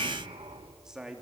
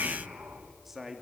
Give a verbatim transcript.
side